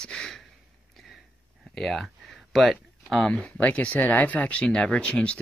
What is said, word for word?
Yeah, but um, like I said, I've actually never changed